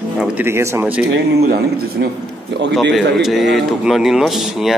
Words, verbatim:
अब त्यतिखेरसम्म चाहिँ निम्बु जाने कि जुच्नु यो अघि चाहिँ टोक्न निल्नुहोस् यहाँ